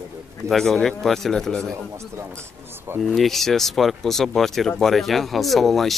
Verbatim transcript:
Dogovor yo'q, barterilatiladi. Nexia Spark bo'lsa, barteri bor ekan. Hozir salonlar